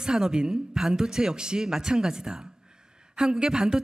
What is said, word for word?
산업인 반도체 역시 마찬가지다. 한국의 반도체